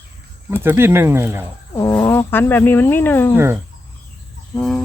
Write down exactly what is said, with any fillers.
มันจะมีหนึ่งเลยแล้วโอ้ฝันแบบนี้มันมีหนึ่งเออ